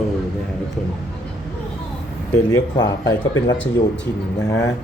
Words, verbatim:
เออเนี่ยฮะทุกคนเดินเลี้ยวขวาไปก็เป็นรัชโยธินนะฮะ